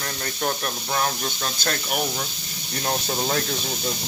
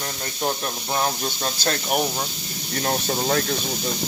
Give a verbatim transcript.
And they thought that LeBron was just going to take over, you know, so the Lakers, the